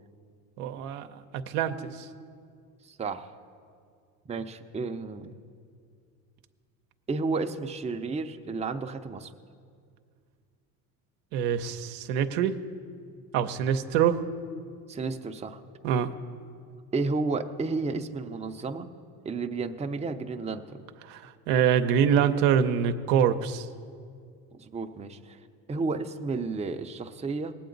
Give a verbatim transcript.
اتلانتس. صح. ماشي. ايه ايه هو اسم الشرير اللي عنده خاتم اصفر؟ إيه سينيتري او سينسترو. سينستر صح. اه ايه هو ايه هي اسم المنظمة اللي بينتمي ليها جرين لانترن؟ آه جرين لانترن كوربس. مظبوط. ماشي. ايه هو اسم الشخصية